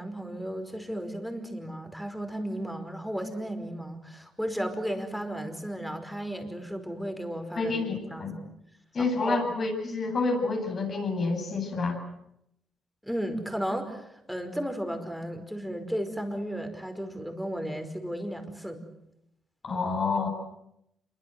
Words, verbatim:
男朋友确实有一些问题嘛，他说他迷茫，然后我现在也迷茫，我只要不给他发短信，然后他也就是不会给我发短信会给你，这样子。然就是从来不后，会，就是后面不会主动跟你联系是吧？嗯，可能，嗯，这么说吧，可能就是这三个月他就主动跟我联系过一两次。哦，